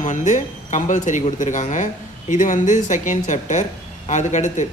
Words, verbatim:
வந்து கம்பல்சரி கொடுத்துருக்காங்க. இது வந்து செகண்ட் சாப்டர். அதுக்கடுத்து